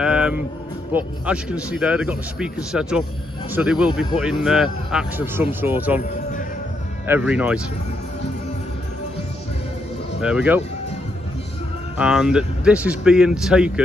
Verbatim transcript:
Um, but as you can see there, they've got the speakers set up, so they will be putting uh, acts of some sort on every night. There we go. And this is being taken